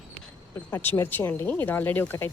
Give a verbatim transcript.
పచ్చిమిర్చి అండి, ఇది ఆల్రెడీ ఒకటైతే